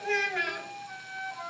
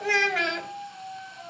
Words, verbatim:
Mama.